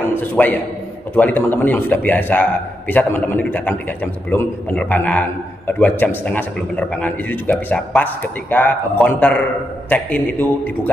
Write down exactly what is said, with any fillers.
sesuai ya, kecuali teman-teman yang sudah biasa, bisa teman-teman itu datang tiga jam sebelum penerbangan, dua jam setengah sebelum penerbangan, itu juga bisa pas ketika counter check-in itu dibuka.